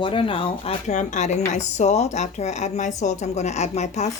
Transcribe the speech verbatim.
Water now. After I'm adding my salt, after I add my salt, I'm going to add my pasta.